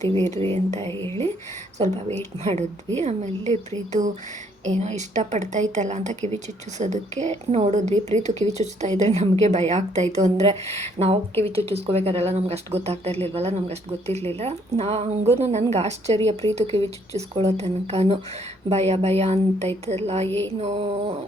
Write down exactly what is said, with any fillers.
ಹೋಗ್ತೀವಿ ಇರ್ರಿ ಅಂತ ಹೇಳಿ ಸ್ವಲ್ಪ ವೆಯ್ಟ್ ಮಾಡಿದ್ವಿ. ಆಮೇಲೆ ಪ್ರೀತು ಏನೋ ಇಷ್ಟಪಡ್ತಾಯಿತ್ತಲ್ಲ ಅಂತ ಕಿವಿ ಚುಚ್ಚಿಸೋದಕ್ಕೆ ನೋಡಿದ್ವಿ. ಪ್ರೀತು ಕಿವಿ ಚುಚ್ತಾ ಇದ್ದರೆ ನಮಗೆ ಭಯ ಆಗ್ತಾಯಿತ್ತು. ಅಂದರೆ ನಾವು ಕಿವಿ ಚುಚ್ಚಿಸ್ಕೋಬೇಕಾರೆಲ್ಲ ನಮ್ಗೆ ಅಷ್ಟು ಗೊತ್ತಾಗ್ತಾ ಇರಲಿಲ್ವಲ್ಲ, ನಮ್ಗೆ ಅಷ್ಟು ಗೊತ್ತಿರಲಿಲ್ಲ. ನಂಗೂ ನನಗೆ ಆಶ್ಚರ್ಯ, ಪ್ರೀತು ಕಿವಿ ಚುಚ್ಚಿಸ್ಕೊಳ್ಳೋ ತನಕನೂ ಭಯ ಭಯ ಅಂತೈತಲ್ಲ, ಏನೋ